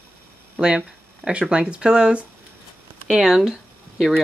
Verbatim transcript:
lamp, extra blankets, pillows, and here we are.